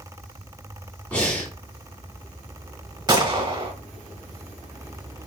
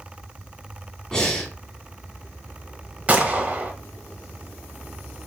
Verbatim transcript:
(no speech)